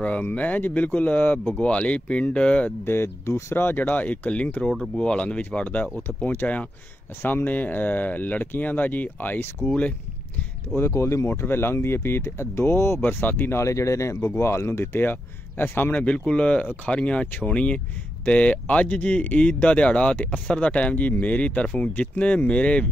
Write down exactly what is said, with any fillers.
मैं जी बिल्कुल बगवाली पिंड दे दूसरा जड़ा एक लिंक रोड बगवालों दे विच वड़दा उत्थे पहुंचाया। सामने लड़कियां दा जी हाई स्कूल है ते ओहदे कोल दी मोटरवे लंघदी है पी ते दो बरसाती नाले जड़े ने बगवाल नूं दित्ते आ। ए सामने बिल्कुल खारियां छोणी है ते अज जी ईद दा दिहाड़ा ते असर दा टाइम जी मेरी तरफों जितने मेरे